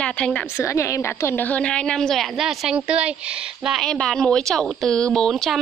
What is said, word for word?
Là thành đạm sữa nhà em đã thuần được hơn hai năm rồi ạ, rất là xanh tươi. Và em bán mỗi chậu từ bốn trăm